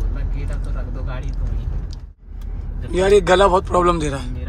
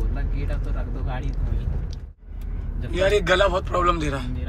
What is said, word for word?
बोला गेट तो रख दो गाड़ी तुम ही। यार ये गला बहुत प्रॉब्लम दे रहा है।